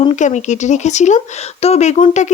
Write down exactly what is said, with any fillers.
বেগুনকে আমি কেটে রেখেছিলাম। তো বেগুনটাকে